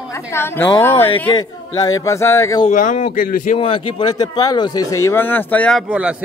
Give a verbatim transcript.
No, es que la vez pasada que jugamos, que lo hicimos aquí por este palo, se, se iban hasta allá por la